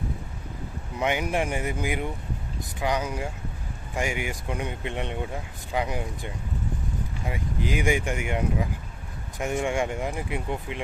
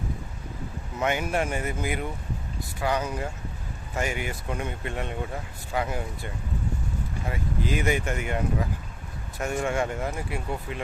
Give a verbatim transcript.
Mind అనేది మీరు స్ట్రాంగ్గా తయారు చేసుకోండి, మీ పిల్లల్ని కూడా స్ట్రాంగ్గా ఉంచండి. అరే ఏదైతే అది కానీ రా, చదువులో కాలేదా నీకు ఇంకో ఫీల్డ్